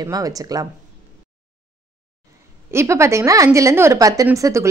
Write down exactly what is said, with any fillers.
வச்சுக்கலாம். இப்போ பார்த்தீங்கன்னா அஞ்சுலேருந்து ஒரு பத்து நிமிஷத்துக்குள்ள